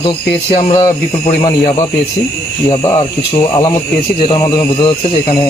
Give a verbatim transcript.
তো পেয়েছি আমরা বিপুল পরিমাণ ইয়াবা পেয়েছি ইয়াবা আর কিছু আলামত পেয়েছি যেটার মাধ্যমে বোঝা যাচ্ছে যে এখানে